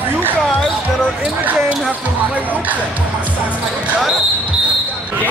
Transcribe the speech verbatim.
You guys that are in the game have to play with them. Got it?